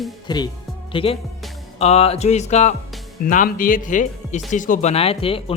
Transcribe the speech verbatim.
Three, ठीक है। जो इसका नाम दिए थे, इस चीज़ को बनाए थे